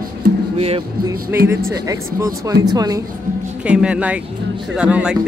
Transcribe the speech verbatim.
We're, we've made it to Expo twenty twenty. Came at night because I don't like